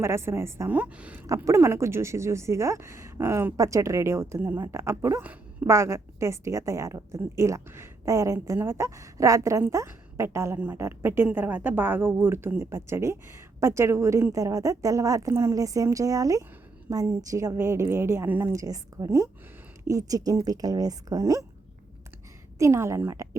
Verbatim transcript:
రసం వేస్తాము. అప్పుడు మనకు జ్యూసీ జ్యూసీగా పచ్చడి రెడీ అవుతుంది అన్నమాట. అప్పుడు బాగా టేస్టీగా తయారవుతుంది. ఇలా తయారైన తర్వాత రాత్రంతా పెట్టాలన్నమాట. పెట్టిన తర్వాత బాగా ఊరుతుంది పచ్చడి. పచ్చడి ఊరిన తర్వాత తెల్లవారితే మనం లేసి ఏం చేయాలి, మంచిగా వేడి వేడి అన్నం చేసుకొని ఈ చికెన్ పిక్కలు వేసుకొని తినాలన్నమాట.